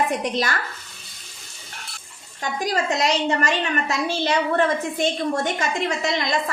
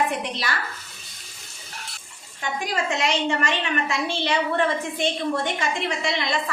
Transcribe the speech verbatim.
சேர்த்துக்கலாம். கத்திரி வத்தலை இந்த மாதிரி நம்ம தண்ணியில் ஊற வச்சு சேர்க்கும் போது கத்திரி வத்தல் நல்லா